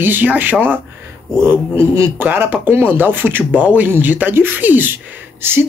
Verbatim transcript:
E achar uma, um cara para comandar o futebol hoje em dia tá difícil. Se